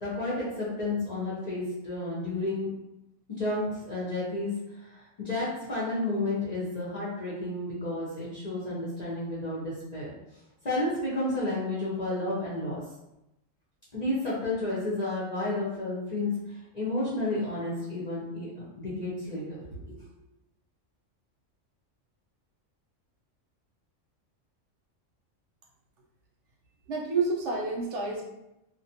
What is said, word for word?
The quiet acceptance on her face uh, during Jack's, uh, Jackie's Jack's final moment is uh, heartbreaking because it shows understanding without despair. Silence becomes a language of our love and loss. These subtle choices are why the film feels emotionally honest even e- uh, decades later. That use of silence ties